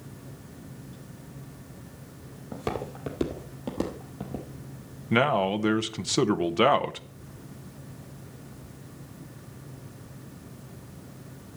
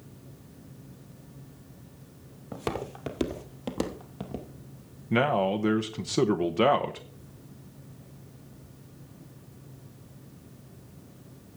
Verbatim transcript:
Now there's considerable doubt.